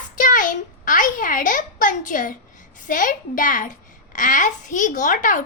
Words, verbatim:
time I had a puncture," said Dad as he got out